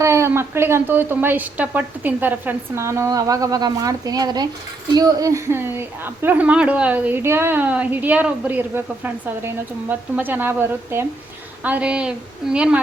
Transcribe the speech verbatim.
ಮಕ್ಕಳಿಗಂತೂ ತುಂಬ ಇಷ್ಟಪಟ್ಟು ತಿಂತಾರೆ ಫ್ರೆಂಡ್ಸ್. ನಾನು ಅವಾಗವಾಗ ಮಾಡ್ತೀನಿ, ಆದರೆ ಯು ಅಪ್ಲೋಡ್ ಮಾಡುವ ಹಿಡಿಯೋ ಹಿಡಿಯೋರೊಬ್ಬರು ಇರಬೇಕು ಫ್ರೆಂಡ್ಸ್. ಆದರೆ ಏನೋ ತುಂಬ ತುಂಬ ಚೆನ್ನಾಗಿ ಬರುತ್ತೆ. ಆದರೆ ಏನು ಮಾಡಿ